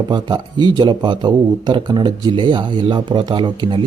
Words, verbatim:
ಜಲಪಾತ. ಈ ಜಲಪಾತವು ಉತ್ತರ ಕನ್ನಡ ಜಿಲ್ಲೆಯ ಯಲ್ಲಾಪುರ ತಾಲೂಕಿನಲ್ಲಿ